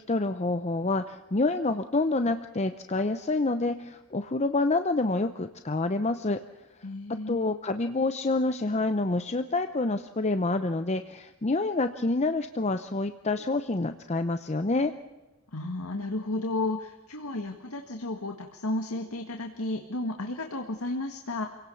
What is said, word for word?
取る方法は匂いがほとんどなくて使いやすいので、お風呂場などでもよく使われます。へえ。あと、カビ防止用の市販の無臭タイプのスプレーもあるので、匂いが気になる人はそういった商品が使えますよね。ああ、なるほど。今日は役立つ情報をたくさん教えていただき、どうもありがとうございました。